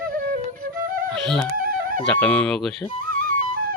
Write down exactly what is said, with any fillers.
আল্লাহ যাকে আমি গৈছে